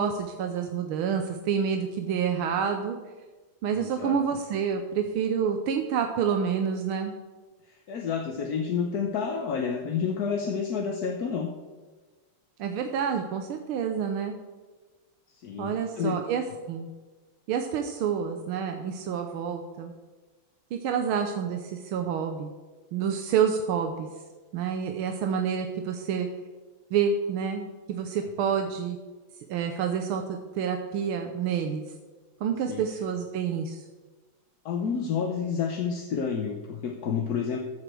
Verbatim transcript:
gosto de fazer as mudanças, tenho medo que dê errado, mas eu sou como Exato. você, eu prefiro tentar pelo menos, né. Exato, se a gente não tentar, olha, a gente nunca vai saber se vai dar certo ou não. É verdade, com certeza, né. Sim. Olha só, e assim, e as pessoas, né, em sua volta, o que que elas acham desse seu hobby, dos seus hobbies, né, e e essa maneira que você vê, né, que você pode s eh, fazer sua autoterapia neles. Como que as Sim. pessoas veem isso? Alguns hobbies eles acham estranho, porque como por exemplo